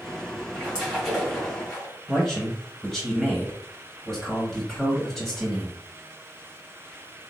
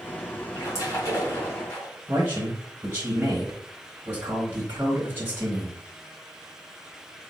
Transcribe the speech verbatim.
One edition, which he made, was called the Code of Justinian.